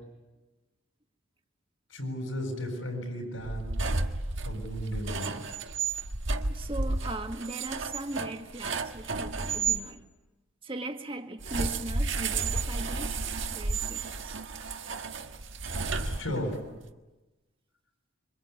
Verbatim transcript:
chooses differently than the wounded one. So um, there are some red flags with propionate. So let's help listeners identify these red flags. Sure.